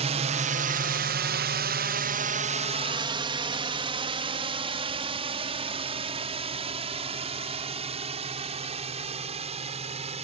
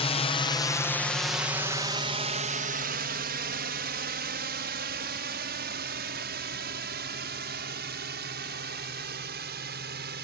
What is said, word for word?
(no speech)